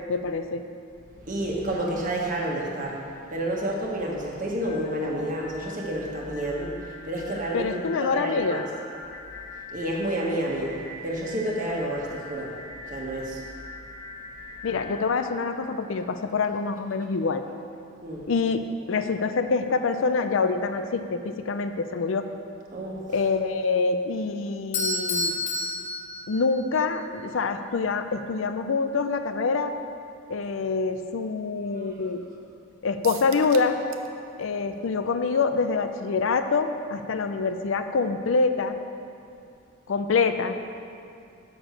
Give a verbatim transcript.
me parece. Y como que ya dejaron de estar. Pero no sé, ¿vos qué opinás? O sea, estoy siendo muy mala amiga. O sea, yo sé que no está bien, pero es que realmente... Pero es una mejor amiga. Y es muy amiga mía. Pero yo siento que hay algo más, te juro. O sea, no es... Mira, yo te voy a decir una cosa porque yo pasé por algo más o menos igual. Mm. Y resulta ser que esta persona ya ahorita no existe físicamente, se murió. Oh. Eh, y nunca, o sea, estudia, estudiamos juntos la carrera. Eh, su esposa viuda eh, estudió conmigo desde bachillerato hasta la universidad completa, completa.